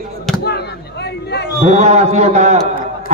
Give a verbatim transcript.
भूमावासियों का